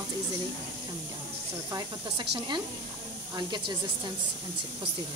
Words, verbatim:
easily coming out. So if I put the section in, I'll get resistance and posterior.